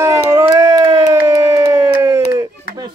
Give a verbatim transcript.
(no speech)